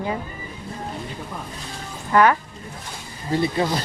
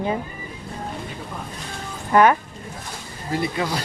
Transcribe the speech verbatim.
Ano? Bili ka pa. Ha? Bili ka pa.